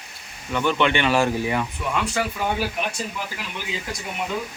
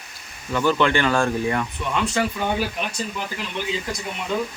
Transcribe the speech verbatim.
Rubber quality நல்லா இருக்கு இல்லையா? ஸோ ஆம்ஸ்டாங் ஃப்ராகில் கலெக்ஷன் பார்த்துக்க நம்மளுக்கு எக்கச்சக்க மாடல்